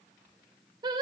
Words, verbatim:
(no speech)